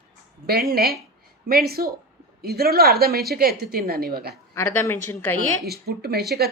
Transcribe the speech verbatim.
ಬೆಣ್ಣೆ, ಮೆಣಸು, ಇದರಲ್ಲೂ ಅರ್ಧ ಮೆಣಸಿನ್ಕಾಯಿ ಎತ್ತುತ್ತೀನಿ ನಾನು ಇವಾಗ. ಅರ್ಧ ಮೆಣಸಿನ್ಕಾಯಿ, ಇಷ್ಟು ಪುಟ್ಟು ಮೆಣಸಿನ್ಕಾಯಿ